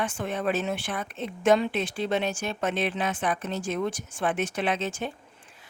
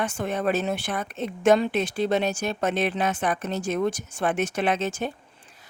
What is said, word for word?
સોયાવડીનું શાક એકદમ ટેસ્ટી બને છે, પનીરના શાકની જેવું જ સ્વાદિષ્ટ લાગે છે।